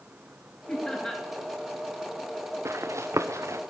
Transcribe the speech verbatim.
(no speech)